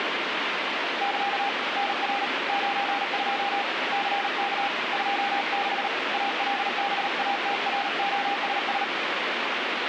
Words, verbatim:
(no speech)